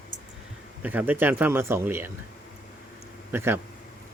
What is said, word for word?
นะครับได้จานฟ้ามาสองเหรียญนะครับ